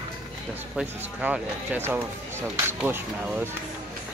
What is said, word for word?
This place is crowded. There's all some squishmallows.